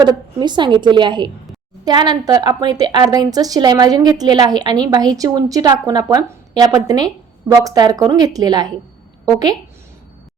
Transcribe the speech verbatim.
पद्धत मी सांगितलेली आहे। त्यानंतर आपण इथे अर्धा इंच शिलाई मार्जिन घेतलेला आहे आणि बाहीची उंची टाकून आपण या पद्धतीने बॉक्स तयार करून घेतलेला आहे। ओके,